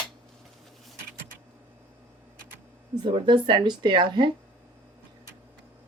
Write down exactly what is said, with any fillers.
ज़बरदस्त सैंडविच तैयार है।